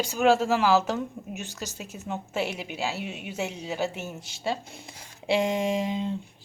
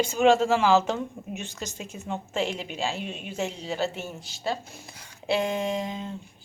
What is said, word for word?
Hepsi buradan aldım. yüz kırk sekiz nokta elli bir yani yüz elli lira deyin işte. Ee,